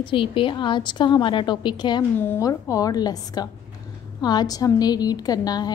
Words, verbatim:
Three पे आज का हमारा टॉपिक है मोर और लेस का। आज हमने रीड करना है